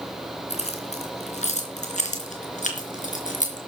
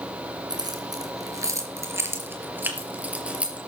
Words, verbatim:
(no speech)